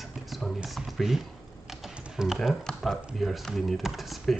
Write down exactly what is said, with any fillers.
This one is three, and then, but here we needed to speed.